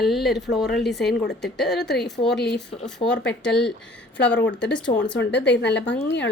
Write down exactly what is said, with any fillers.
നല്ലൊരു floral design കൊടുത്തിട്ട് ഒരു three four leaf four petal flower കൊടുത്തിട്ട് സ്റ്റോൺസ് ഉണ്ട്. ഇത് നല്ല ഭംഗിയുള്ള